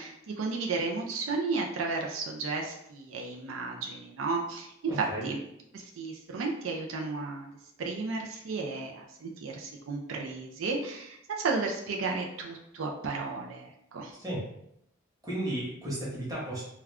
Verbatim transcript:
di condividere emozioni attraverso gesti e immagini, no? Okay. Infatti questi strumenti aiutano ad esprimersi e a sentirsi compresi senza dover spiegare tutto a parole, ecco. Sì. Quindi queste attività pos